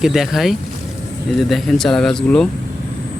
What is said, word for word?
দেখাই, এই যে দেখেন চারা গাছগুলো